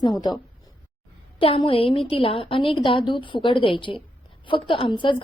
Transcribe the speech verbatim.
नव्हतं. त्यामुळे मी तिला अनेकदा दूध फुकट द्यायचे. फक्त आमचाच